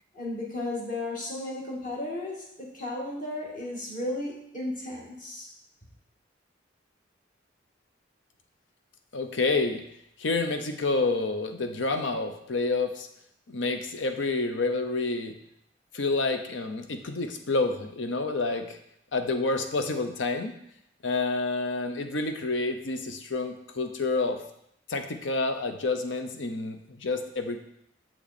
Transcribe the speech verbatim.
And because there are so many competitors, the calendar is really intense. Okay, here in Mexico, the drama of playoffs makes every rivalry feel like um, it could explode, you know, like at the worst possible time. And it really creates this strong culture of tactical adjustments in just every